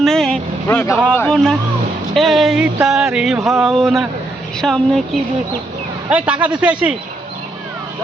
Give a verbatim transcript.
ভাবনা এই তারি ভাবনা সামনে কি দেখে এই টাকা দিতে আসি